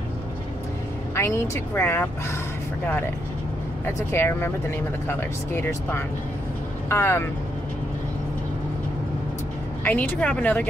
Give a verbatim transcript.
I need to grab, oh, I forgot it. That's okay, I remember the name of the color, Skater's Pond. Um, I need to grab another